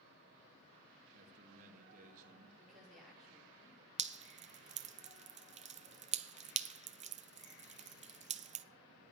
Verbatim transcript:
after many days. And because the action.